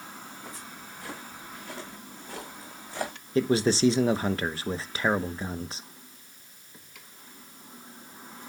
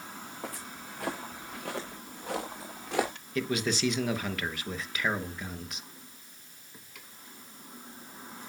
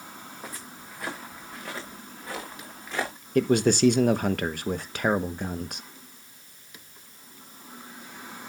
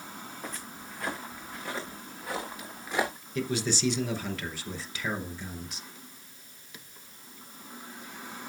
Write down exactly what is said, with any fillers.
It was the season of hunters with terrible guns.